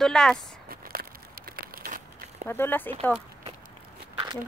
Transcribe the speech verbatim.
Madulas. Madulas ito. Yung